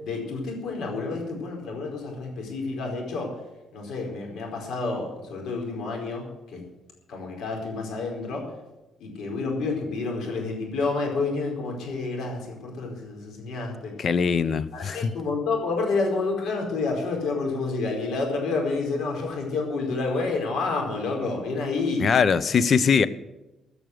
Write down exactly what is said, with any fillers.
De que ustedes pueden laburar, ¿viste? Pueden laburar cosas re específicas. De hecho, no sé, me, me ha pasado, sobre todo el último año, que como que cada vez estoy más adentro, y que hubieron pibes que pidieron que yo les dé el diploma, y después vinieron como, che, gracias por todo lo que nos enseñaste. Qué lindo. Así un montón, porque aparte era como que no estudiar, yo no estudiaba producción musical, y la otra piba me dice, no, yo gestión cultural, bueno, vamos, loco, bien ahí. Claro, sí, sí, sí.